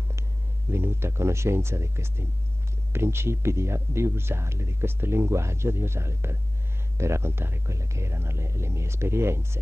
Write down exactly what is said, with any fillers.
venuta a conoscenza di questi principi, di, di usarli, di questo linguaggio, di usarli per, per raccontare quelle che erano le, le mie esperienze.